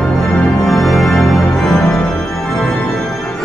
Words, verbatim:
(no speech)